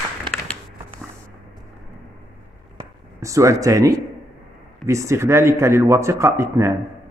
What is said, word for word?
السؤال الثاني: باستغلالك للوثيقة اثنان